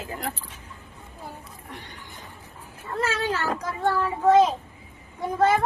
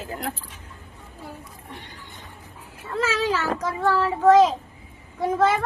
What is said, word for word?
এই জন্য আমি নাম করবো আমার বইয়ে। কোন বইয়ে?